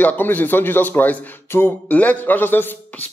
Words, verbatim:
accomplish in Son Jesus Christ to let righteousness